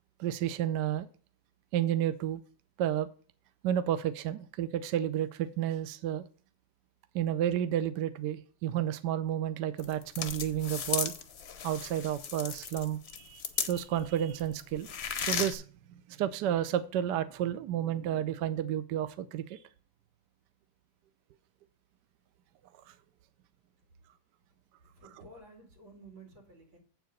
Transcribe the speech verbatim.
precision uh, engineer to uh, you know perfection. Cricket celebrate fitness uh, in a very deliberate way. Even a small movement like a batsman leaving a ball outside of a slump shows confidence and skill. So this subs- uh, subtle, artful movement uh, define the beauty of uh, cricket. All has its own moments of elegance.